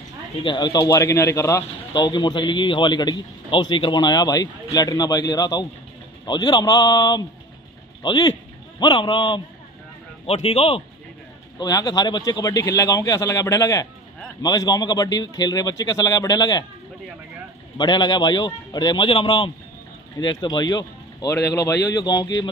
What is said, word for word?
ठीक है। अभी ताऊ वारे किनारे कर रहा, ताऊ की मोटरसाइकिल की हवाली कटेगी। ताऊ स्टिकर बनाया भाई, प्लेटिना बाइक ले रहा ताऊ। ताऊ जी राम राम, ताऊ जी राम राम। और ठीक हो? तो यहाँ के सारे बच्चे कबड्डी खेल रहे गाँव के, ऐसा लगा बढ़िया लगा? मगर इस गाँव में कबड्डी खेल रहे बच्चे, कैसा लगा? बढ़िया लगा? बढ़िया लगा भाइयों। और देख मौजी राम राम, ये देखते भाइयों। और देख लो भाइयों, ये गाँव की